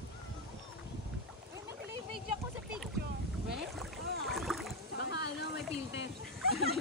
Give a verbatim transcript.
Uy, mag-play video ko sa picture. Eh? Baka ano, may filter.